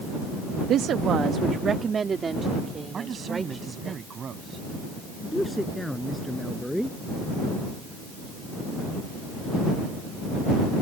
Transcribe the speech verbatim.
This it was which recommended them to the king Our as righteous is very gross. Do sit down, Mister Melbury.